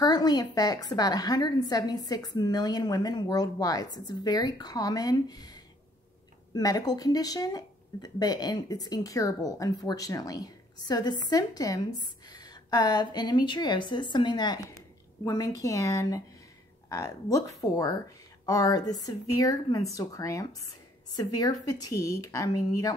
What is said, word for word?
currently affects about one hundred seventy-six million women worldwide. So it's a very common medical condition, but it's incurable, unfortunately. So the symptoms of endometriosis, something that women can uh, look for, are the severe menstrual cramps, severe fatigue. I mean, you don't